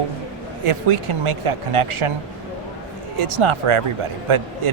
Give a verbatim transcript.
If we can make that connection, it's not for everybody, but it